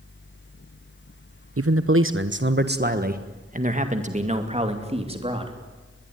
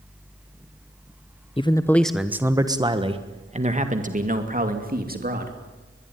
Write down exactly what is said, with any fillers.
Even the policemen slumbered slyly, and there happened to be no prowling thieves abroad.